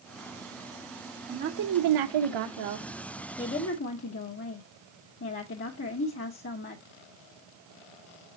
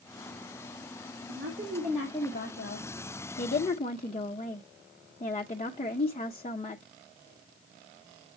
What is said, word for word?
Nothing even after they got well. They did not want to go away. They loved the doctor and his house so much.